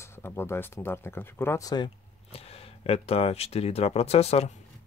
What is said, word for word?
обладает стандартной конфигурацией. Это четыре ядра процессор,